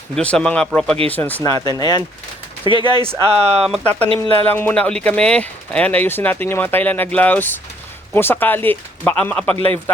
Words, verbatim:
doon sa mga propagations natin. Ayan. Sige guys, uh, magtatanim na lang muna uli kami. Ayan, ayusin natin yung mga Thailand aglaws. Kung sakali, baka makapag-live tayo.